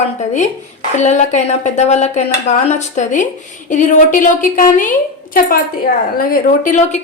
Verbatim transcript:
ఉంటుంది. పిల్లలకైనా పెద్దవాళ్ళకైనా బాగా నచ్చుతుంది. ఇది రోటీలోకి కానీ చపాతీ అలాగే రోటీలోకి